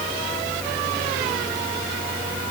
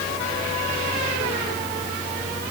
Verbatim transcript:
(no speech)